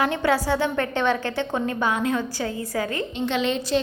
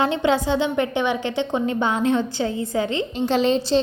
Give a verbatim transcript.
కానీ ప్రసాదం పెట్టే వరకు అయితే కొన్ని బాగానే వచ్చాయి ఈసారి. ఇంకా లేట్ చే